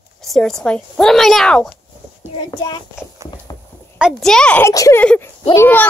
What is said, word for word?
Seriously. What am I now? You're a deck. A deck? What yeah. do you want?